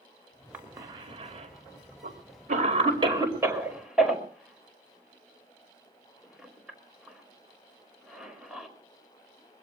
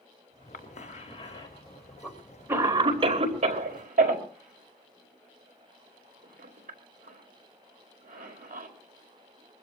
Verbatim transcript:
(no speech)